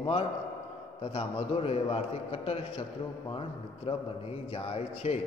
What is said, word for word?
કોમળ તથા મધુર વ્યવહારથી કટ્ટર શત્રુ પણ મિત્ર બની જાય છે।